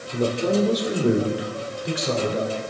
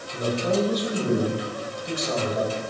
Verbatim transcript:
The flame was removed, et cetera.